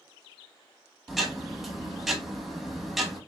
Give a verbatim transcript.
(no speech)